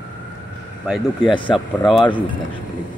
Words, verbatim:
Пойду-ка я себя провожу, так что